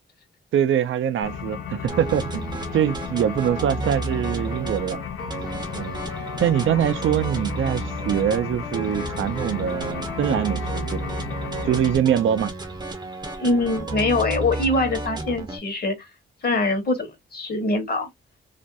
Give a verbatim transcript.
对对，哈根达斯，这也不能算算是英国的吧。但你刚才说你在学就是传统的芬兰美食，对吧？就是一些面包嘛。嗯，没有诶，我意外的发现，其实芬兰人不怎么吃面包。